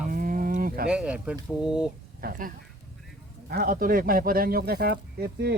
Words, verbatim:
อืมครับได้เอิ้นเพิ่นปูครับเอาตัวเลขมาให้พ่อแดงยกนะครับเอฟซี